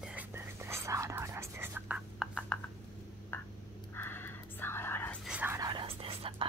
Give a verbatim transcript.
this, this, this sound. How does this? Uh, uh, uh, uh, sound. How does this? Sound. How does this? Uh,